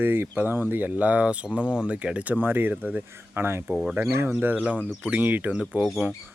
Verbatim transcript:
இப்போ தான் வந்து எல்லா சொந்தமும் வந்து கிடைச்ச மாதிரி இருந்தது. ஆனால் இப்போ உடனே வந்து அதெல்லாம் வந்து பிடுங்கிட்டு வந்து போகும்